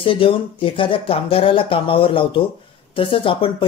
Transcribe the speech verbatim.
पैसे देऊन एखाद्या कामगाराला कामावर लावतो, तसंच आपण